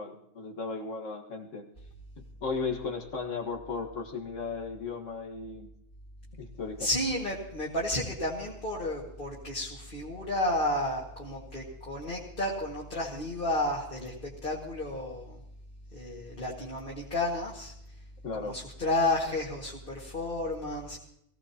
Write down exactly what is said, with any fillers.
no les daba igual a la gente. ¿O ibais con España por, por proximidad de idioma y históricamente? Sí, me, me parece que también por, porque su figura como que conecta con otras divas del espectáculo eh, latinoamericanas, como Claro. sus trajes o su performance.